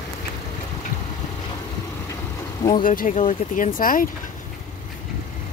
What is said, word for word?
We'll go take a look at the inside.